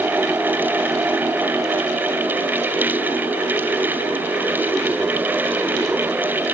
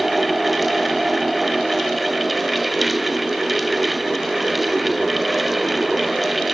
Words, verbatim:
(no speech)